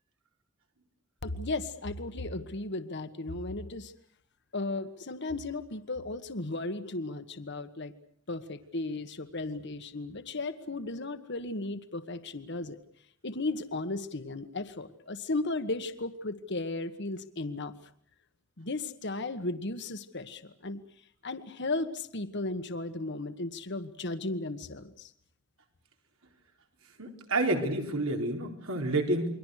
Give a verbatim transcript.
Yes, I totally agree with that. You know, when it is, uh, sometimes, you know, people also worry too much about like perfect taste or presentation, but shared food does not really need perfection, does it? It needs honesty and effort. A simple dish cooked with care feels enough. This style reduces pressure and, and helps people enjoy the moment instead of judging themselves. I agree, fully agree. You know, letting